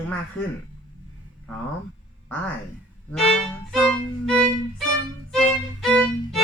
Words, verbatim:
มากขึ้นพร้อมไปลาซองหนึ่งสามสองหนึ่ง